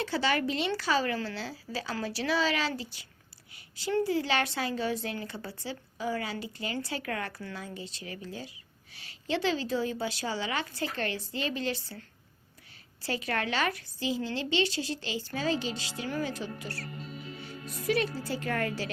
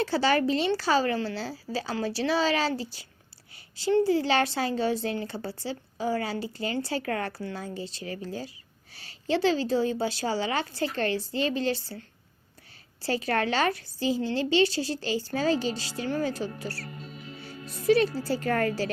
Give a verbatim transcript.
kadar bilim kavramını ve amacını öğrendik. Şimdi dilersen gözlerini kapatıp öğrendiklerini tekrar aklından geçirebilir ya da videoyu başa alarak tekrar izleyebilirsin. Tekrarlar zihnini bir çeşit eğitme ve geliştirme metodudur. Sürekli tekrar ederek